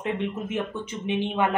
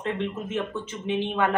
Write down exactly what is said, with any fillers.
बिल्कुल भी आपको चुभने नहीं वाला।